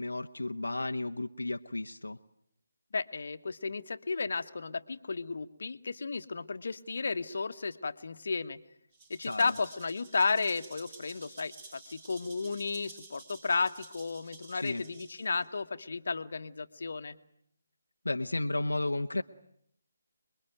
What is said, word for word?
come orti urbani o gruppi di acquisto? Beh, eh, queste iniziative nascono da piccoli gruppi che si uniscono per gestire risorse e spazi insieme. Le città Chiaro. possono aiutare poi offrendo, sai, spazi comuni, supporto pratico, mentre una rete Sì. di vicinato facilita l'organizzazione. Beh, mi sembra un modo concreto